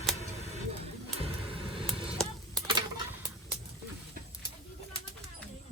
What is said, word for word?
(no speech)